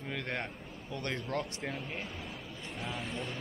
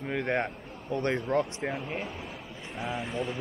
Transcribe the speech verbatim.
smooth out all these rocks down here, um, all the